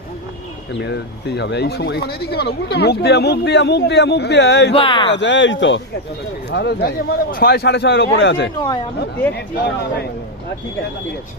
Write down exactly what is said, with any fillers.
মেরে দিতেই হবে এই সময়। মুখ দিয়ে মুখ দিয়ে মুখ দিয়ে মুখ দিয়ে এই তো ছয় সাড়ে ছয়ের ওপরে আছে।